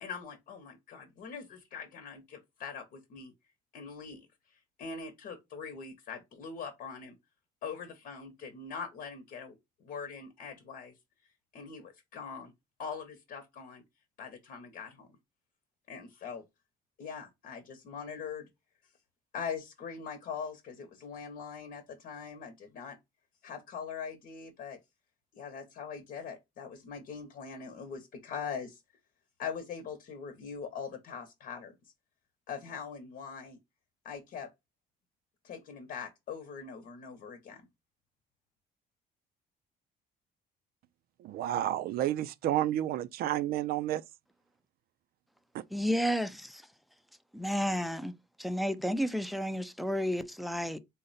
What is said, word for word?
And I'm like, oh my God, when is this guy going to get fed up with me and leave? And it took three weeks. I blew up on him over the phone, did not let him get a word in edgewise. And he was gone. All of his stuff gone by the time I got home. And so, yeah, I just monitored. I screened my calls because it was landline at the time. I did not have caller I D, but yeah, that's how I did it. That was my game plan. It was because I was able to review all the past patterns of how and why I kept taking him back over and over and over again. Wow. Lady Storm, you want to chime in on this? Yes, man. Janae, thank you for sharing your story. It's like